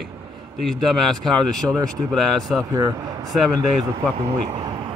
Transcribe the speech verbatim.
These dumbass cowards that show their stupid ass up here seven days a fucking week.